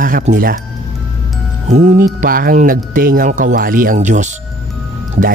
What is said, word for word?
harap nila. Ngunit parang nagtengang kawali ang Diyos